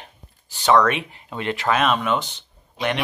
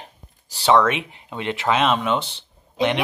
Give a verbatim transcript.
Sorry, and we did Triomnos. Landon